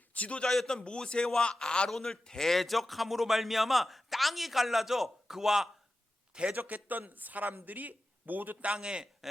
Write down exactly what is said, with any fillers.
지도자였던 모세와 아론을 대적함으로 말미암아 땅이 갈라져 그와 대적했던 사람들이 모두 땅에